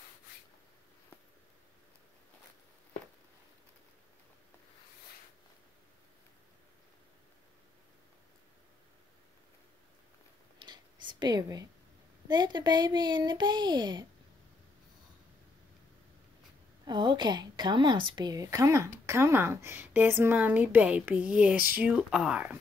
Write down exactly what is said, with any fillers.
Spirit, let the baby in the bed. Okay, come on, Spirit. Come on, come on. That's Mommy, baby. Yes, you are.